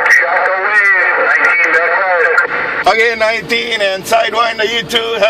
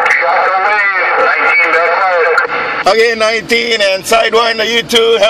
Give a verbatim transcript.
Okay, nineteen and Sidewinder, you two have